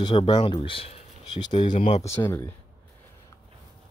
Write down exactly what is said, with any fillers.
This is her boundaries. She stays in my vicinity.